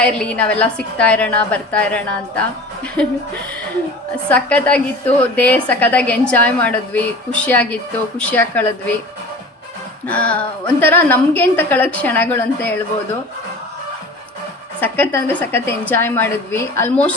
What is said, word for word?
ಇರಲಿ, ನಾವೆಲ್ಲ ಸಿಗ್ತಾ ಇರೋಣ, ಬರ್ತಾ ಇರೋಣ ಅಂತ. ಸಖತ್ತಾಗಿತ್ತು ಡೇ, ಸಖತ್ತಾಗಿ ಎಂಜಾಯ್ ಮಾಡಿದ್ವಿ, ಖುಷಿಯಾಗಿತ್ತು, ಖುಷಿಯಾಗಿ ಕಳೆದ್ವಿ. ಒಂಥರ ನಮಗೆ ಅಂತ ಕಳೆದ ಕ್ಷಣಗಳು ಅಂತ ಹೇಳ್ಬೋದು. ಸಖತ್ ಅಂದರೆ ಸಖತ್ ಎಂಜಾಯ್ ಮಾಡಿದ್ವಿ. ಆಲ್ಮೋಸ್ಟ್